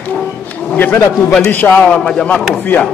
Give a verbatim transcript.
Ningependa kuvalisha hawa majamaa kofia.